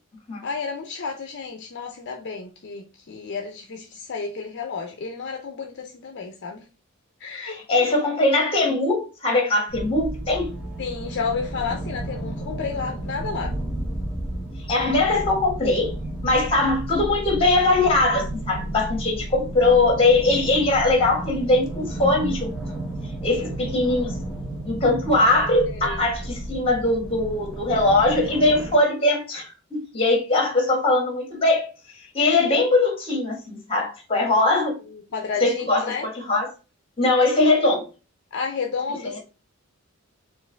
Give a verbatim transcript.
Uhum. Ai, era muito chato, gente. Nossa, ainda bem que, que era difícil de sair aquele relógio. Ele não era tão bonito assim também, sabe? Esse eu comprei na Temu, sabe aquela Temu que tem? Sim, já ouvi falar assim na Temu. Não comprei lá, nada lá. É a primeira vez que eu comprei, mas tá tudo muito bem avaliado, assim, sabe? Bastante gente comprou. Daí, ele, ele é legal que ele vem com fone junto. Esses pequenininhos. Então tu abre a parte de cima do, do, do relógio e vem o fone dentro. E aí as pessoas falando muito bem. E ele é bem bonitinho, assim, sabe? Tipo, é rosa. Você que gosta, né? De cor de rosa. Não, esse é redondo. Ah, redondo? Esse é...